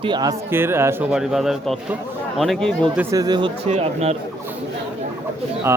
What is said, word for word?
আজকের সবারই বাজারের তথ্য অনেকেই বলতেছে যে হচ্ছে আপনার